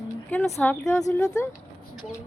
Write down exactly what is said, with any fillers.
কেন শাক দেওয়া ছিল তো?